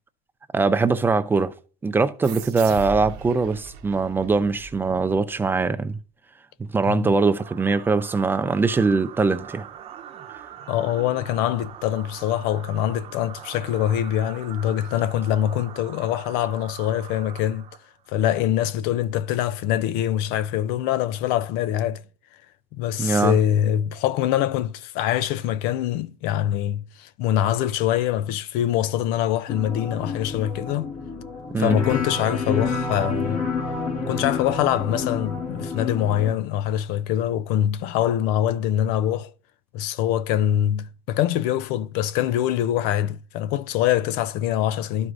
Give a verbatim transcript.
أه بحب اتفرج على كورة. جربت قبل كده ألعب كورة، بس ما- الموضوع مش ما ظبطش معايا يعني. اتمرنت برضه في أكاديمية وكده، بس ما, ما عنديش التالنت يعني. اه هو انا كان عندي التالنت بصراحة، وكان عندي التالنت بشكل رهيب يعني، لدرجة ان انا كنت لما كنت اروح العب وانا صغير في اي مكان، فلاقي الناس بتقول لي انت بتلعب في نادي ايه ومش عارف ايه، اقول لهم لا انا مش بلعب في نادي عادي. بس يا آه، بحكم ان انا كنت في- عايش في مكان يعني منعزل شوية، ما فيش فيه مواصلات ان انا اروح المدينة او حاجة شبه كده، فما مم. كنتش عارف اروح آه، كنتش عارف اروح العب مثلا في نادي معين او حاجه شبه كده، وكنت بحاول مع والدي ان انا اروح، بس هو كان ما كانش بيرفض، بس كان بيقول لي روح عادي، فانا كنت صغير تسع سنين او عشر سنين.